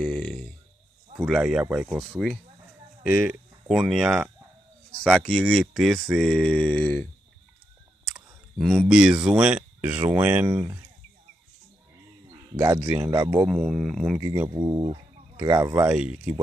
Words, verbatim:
Et pour la y a pas construit et qu'on y a ça qui reste c'est nous besoin joindre gardien d'abord moun moun qui pour travail qui